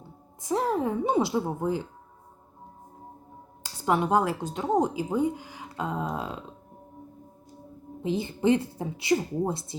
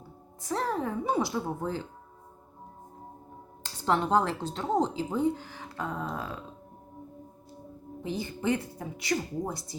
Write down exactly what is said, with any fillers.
Це, ну, можливо, ви спланували якусь дорогу і ви е, поїдете там чи в гості,